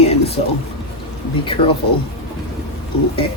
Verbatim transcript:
And so be careful.